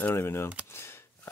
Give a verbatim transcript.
I don't even know.